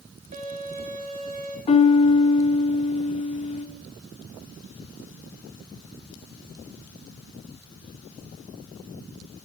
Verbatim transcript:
(no speech)